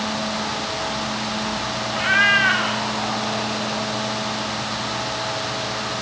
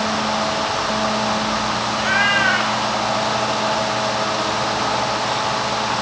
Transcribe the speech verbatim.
(no speech)